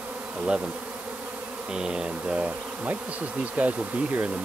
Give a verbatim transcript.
eleventh. And uh, my guess is these guys will be here in the